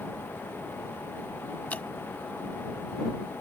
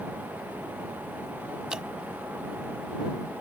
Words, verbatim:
(no speech)